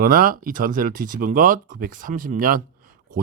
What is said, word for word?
그러나 이 전세를 뒤집은 것 구백삼십 년